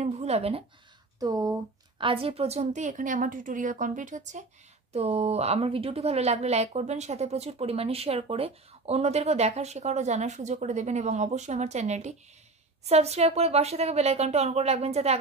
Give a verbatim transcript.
ভুল হবে না। তো আজ এই পর্যন্তই, এখানে আমার টিউটোরিয়াল কমপ্লিট হচ্ছে। তো আমার ভিডিওটি ভালো লাগলে লাইক করবেন, সাথে প্রচুর পরিমাণে শেয়ার করে অন্যদেরকেও দেখার, শেখার ও জানার সুযোগ করে দেবেন এবং অবশ্যই আমার চ্যানেলটি সাবস্ক্রাইব করে পাশে থাকা বেল আইকনটি অন করে রাখবেন যাতে